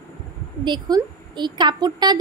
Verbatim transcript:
দেখুন এই কাপড়টা